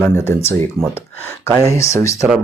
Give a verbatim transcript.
नेत्यांचं एकमत काय आहे सविस्तर